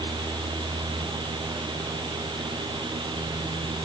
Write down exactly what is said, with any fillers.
(no speech)